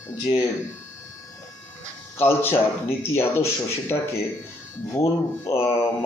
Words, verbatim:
যে কালচার, নীতি আদর্শ, সেটাকে ভুল